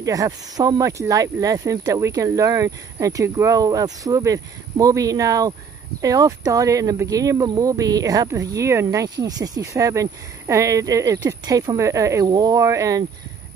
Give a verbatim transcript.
They have so much life lessons that we can learn and to grow uh, through this movie. Now, it all started in the beginning of the movie. It happened year in nineteen sixty-seven, and it, it, it just takes from a, a war, and